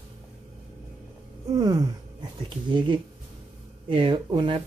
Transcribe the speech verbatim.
hasta que llegue eh, una